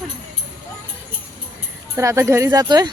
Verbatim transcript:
तर आता घरी जातोय